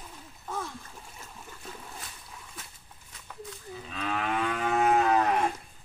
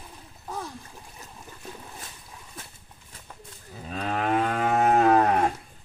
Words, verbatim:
(no speech)